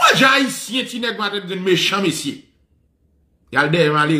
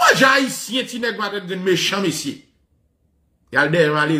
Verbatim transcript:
Moi, j'ai haïtien, ti nèg matin de méchant, monsieur. Y'a le derrière,